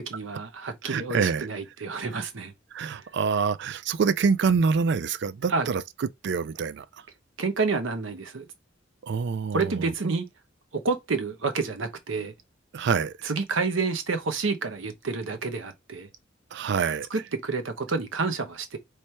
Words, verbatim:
時には、はっきり美味しくええ。ないって言われますね。ああ、そこで喧嘩んならないですか？だったあ。ら作ってよみたいな。喧嘩にはなんないです。あこれってあ。別に怒ってるわけじゃなくて、はい。次改善して欲しいから言ってるだけであって、はい。作ってくれたことに感謝はして